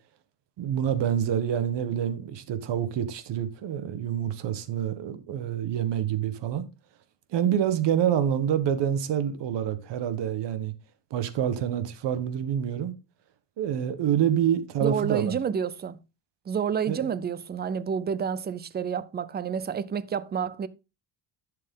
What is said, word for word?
Buna benzer yani ne bileyim işte tavuk yetiştirip e, yumurtasını e, yeme gibi falan. Yani biraz genel anlamda bedensel olarak herhalde yani başka alternatif var mıdır bilmiyorum. E, öyle bir tarafı da Zorlayıcı var. mı diyorsun? Zorlayıcı E, mı diyorsun? Hani bu bedensel işleri yapmak, hani mesela ekmek yapmak, ne